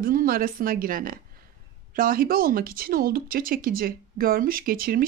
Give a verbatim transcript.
kadının arasına girene. Rahibe olmak için oldukça çekici. Görmüş geçirmiş